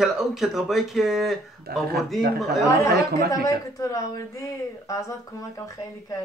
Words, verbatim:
اون کتابایی که آوردیم آره اون کتابایی که تو آوردی آزاد کمکم خیلی کرد.